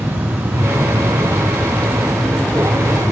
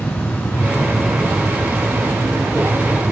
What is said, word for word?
(no speech)